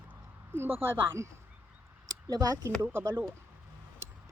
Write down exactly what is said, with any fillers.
บ่ค่อยหวานหรือว่ากินดุกับบะลุ